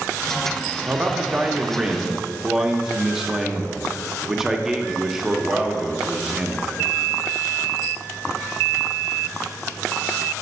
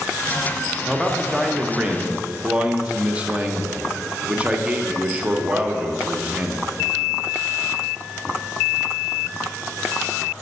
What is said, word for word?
How about the diamond ring belonging to Miss Langley, which I gave you a short while ago for example?